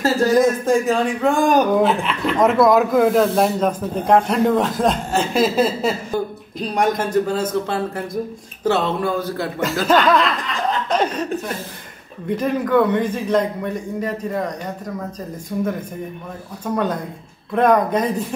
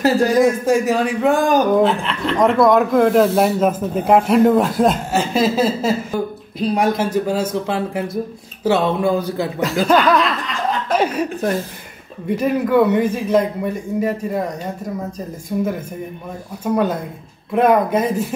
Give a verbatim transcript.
जहिले यस्तै थियो अनि ब्रो अर्को अर्को एउटा लाइन जस्तो थियो काठमाडौँ भन्दा माल खान्छु बनासको पान खान्छु तर हग्नु आउँछु काठमाडौँ ब्रिटेनको म्युजिक लाइक मैले इन्डियातिर यहाँतिर मान्छेहरूले सुन्दो रहेछ कि मलाई अचम्म लाग्यो पुरा गाइदिए